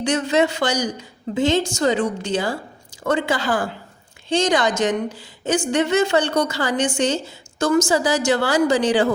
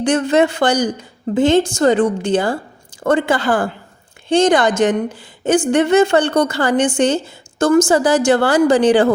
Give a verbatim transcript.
दिव्य फल भेंट स्वरूप दिया और कहा, हे राजन, इस दिव्य फल को खाने से तुम सदा जवान बने रहो।